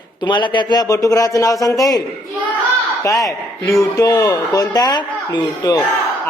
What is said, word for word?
तुम्हाला त्यातल्या बटुग्रहाचं नाव सांगता येईल? काय? प्लुटो. कोणता? प्लुटो.